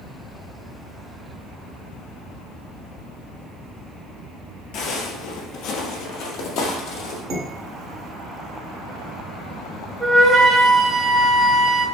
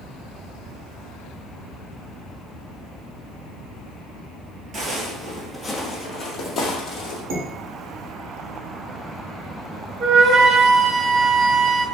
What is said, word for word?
(no speech)